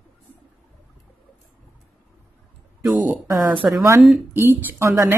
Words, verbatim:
two, uh, sorry, one each on the neck.